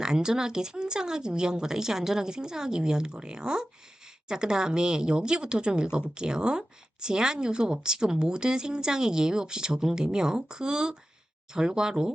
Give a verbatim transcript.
안전하게 생장하기 위한 거다. 이게 안전하게 생장하기 위한 거래요. 자, 그 다음에 여기부터 좀 읽어볼게요. 제한 요소 법칙은 모든 생장에 예외 없이 적용되며 그 결과로